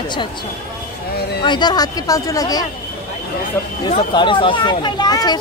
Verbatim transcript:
अच्छा अच्छा, और इधर हाथ के पास जो लगे ये सब ये सब साढ़े सात सौ वाले। अच्छा